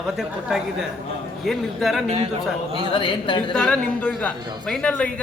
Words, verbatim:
ಅವತ್ತೇ ಕೊಟ್ಟಾಗಿದೆ. ಏನ್ ನಿರ್ಧಾರ ನಿಮ್ದು ಸರ್, ನಿರ್ಧಾರ ನಿಮ್ದು. ಈಗ ಫೈನಲ್ ಈಗ